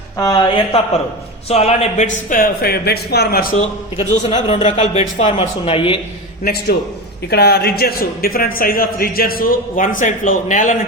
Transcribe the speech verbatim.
ఎర్తప్పరు. So అలానే beds beds farmers ఇక్కడ చూస్తున్నారు, రెండు రకాల బెడ్స్ ఫార్మర్స్ ఉన్నాయి. నెక్స్ట్ ఇక్కడ రిడ్జర్స్, different size of రిడ్జర్స్ one side flow నేలను